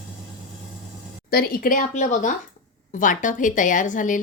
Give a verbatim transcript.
तर इकडे आपलं बघा वाटप हे तयार झालेलं